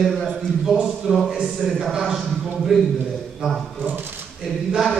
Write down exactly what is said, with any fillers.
per il vostro essere capaci di comprendere l'altro e di dare